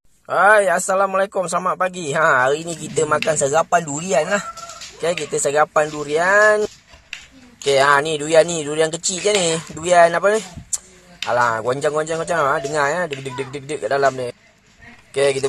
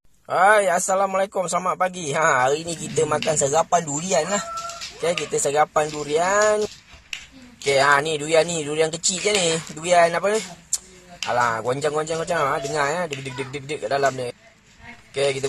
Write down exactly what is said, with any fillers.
Hai, Assalamualaikum, selamat pagi. Ha, hari ni kita makan sarapan durian lah. Okay, kita sarapan durian. Okay, ha, ni durian ni, durian kecil je ni. Durian apa ni? Alah, goncang-goncang macam ha, dengar ya, deg-deg-deg-deg kat dalam ni. Okay, kita